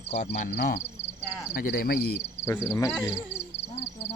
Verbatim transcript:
กอดมันเนาะน่าจะได้มาอีกเพื่อจะมาอีก